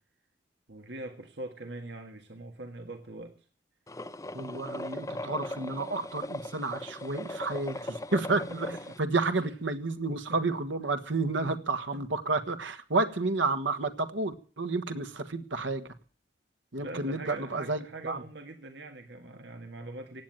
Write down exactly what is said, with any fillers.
ولينا كورسات كمان يعني بيسموه فن إدارة الوقت. هو انت تعرف ان انا اكتر انسان عشوائي في حياتي ف... فدي حاجه بتميزني، واصحابي كلهم عارفين ان انا بتاع حنبقه. وقت مين يا عم احمد؟ طب قول قول يمكن نستفيد بحاجه، لا يمكن ده نبدا حاجة نبقى زي حاجة حاجة بعض. مهمة جدا يعني كما يعني معلومات ليك